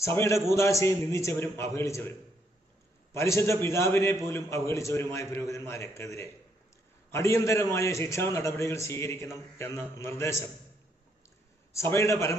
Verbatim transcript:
സഭയുടെ കൂദാശയെ നിന്ദിച്ചവരും അവഹേളിച്ചവരും പരിശുദ്ധ പിതാവിനെ പോലും അവഹേളിച്ചവരുമായ പുരോഹിതന്മാർക്കെതിരെ അടിയന്തരമായ ശിക്ഷാ നടപടികൾ സ്വീകരിക്കണം എന്ന നിർദ്ദേശം സഭയുടെ പരമ